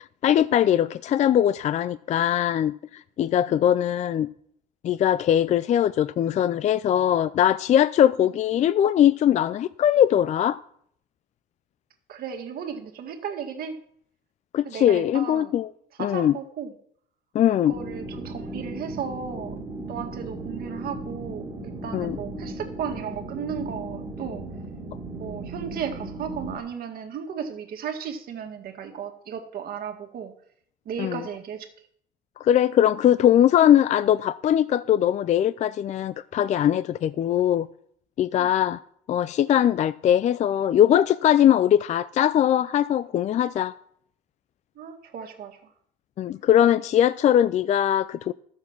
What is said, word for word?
빨리빨리 이렇게 찾아보고 잘하니깐 네가 그거는 네가 계획을 세워 줘 동선을 해서. 나 지하철 거기 일본이 좀 나는 헷갈리더라. 그래, 일본이 근데 좀 헷갈리긴 해. 근데 그치. 내가 일단 일본이 음. 찾아보고 그거를 좀 음. 정리를 해서 너한테도 공유를 하고 일단은 뭐 음. 패스권 이런 거 끊는 것도 뭐 현지에 가서 하거나 아니면은 한국에서 미리 살 수 있으면은 내가 이것 이것도 알아보고 내일까지 음. 얘기해줄게. 그래, 그럼 그 동선은, 아, 너 바쁘니까 또 너무 내일까지는 급하게 안 해도 되고, 응, 네가, 어, 시간 날 때 해서, 요번 주까지만 우리 다 짜서 해서 공유하자. 아, 좋아, 좋아, 좋아. 음, 그러면 지하철은 네가 그 동,